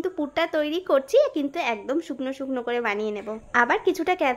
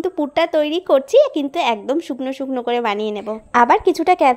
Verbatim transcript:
কিন্তু পুরটা তৈরি করছি কিন্তু একদম শুকনো শুকনো করে বানিয়ে নেব। আবার কিছুটা